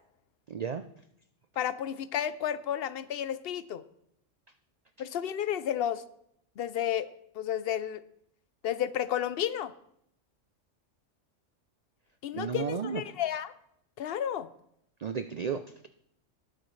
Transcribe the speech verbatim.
¿Ya? Para purificar el cuerpo, la mente y el espíritu. Pero eso viene desde los, desde, pues desde el, desde el precolombino. ¿Y no, no tienes una idea? Claro. No te creo.